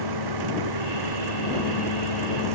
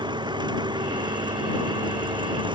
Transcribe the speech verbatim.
(no speech)